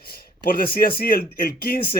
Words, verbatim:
por decir así, el, el quince